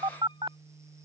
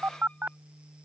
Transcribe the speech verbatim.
(no speech)